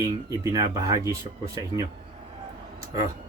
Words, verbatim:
ibinabahagi ko sa inyo. Oh.